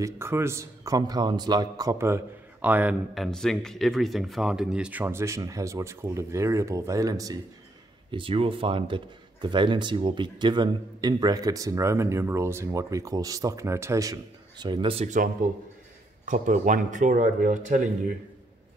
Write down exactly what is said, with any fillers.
Because compounds like copper, iron and zinc, everything found in these transition has what's called a variable valency, is you will find that the valency will be given in brackets in Roman numerals in what we call stock notation. So in this example, copper one chloride, we are telling you